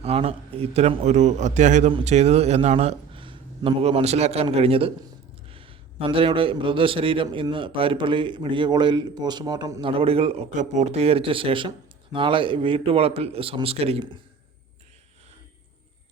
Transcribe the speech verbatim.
ആണ് ഇത്തരം ഒരു അത്യാഹിതം ചെയ്തത് എന്നാണ് നമുക്ക് മനസ്സിലാക്കാൻ കഴിഞ്ഞത്. നന്ദനയുടെ മൃതദേഹ ശരീരം ഇന്ന് പാരിപ്പള്ളി മെഡിക്കൽ കോളേജിൽ പോസ്റ്റ്മോർട്ടം നടപടികൾ ഒക്കെ പൂർത്തീകരിച്ച ശേഷം നാളെ വീട്ടുവളപ്പിൽ സംസ്കരിക്കും.